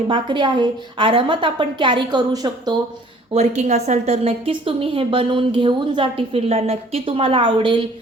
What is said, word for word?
भाकरी आहे, आरामात आपण कॅरी करू शकतो. वर्किंग असाल तर नक्कीच तुम्ही हे बनवून घेऊन जा टिफिनला, नक्की तुम्हाला आवडेल.